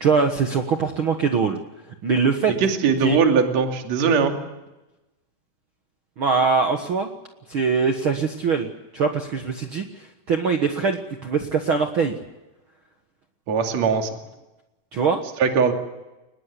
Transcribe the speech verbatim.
Tu vois, c'est son comportement qui est drôle. Mais le Mais fait qu'est-ce qui est qu'il... drôle là-dedans? Je suis désolé, hein. Bah, en soi, c'est sa gestuelle. Tu vois, parce que je me suis dit, tellement il est frêle, il pouvait se casser un orteil. Bon, ouais, c'est marrant ça. Tu vois? Strike out.